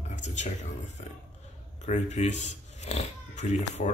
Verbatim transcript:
I have to check on the thing. Great piece, pretty affordable.